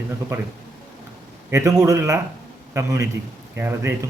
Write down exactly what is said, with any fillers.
എന്നൊക്കെ പറയും. ഏറ്റവും കൂടുതലുള്ള കമ്മ്യൂണിറ്റി കേരളത്തിൽ ഏറ്റവും